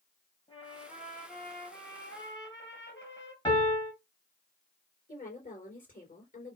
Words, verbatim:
He rang a bell on his table, and the